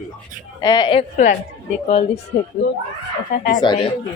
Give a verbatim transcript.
Uh, eggplant. They call this eggplant. This side, yeah?